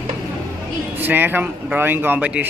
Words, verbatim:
സ്നേഹം drawing competition